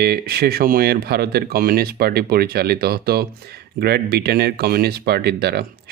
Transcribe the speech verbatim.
সে সময়ের ভারতের communist party পরিচালিত হতো গ্রেট ব্রিটেনের কমিউনিস্ট পার্টির দ্বারা।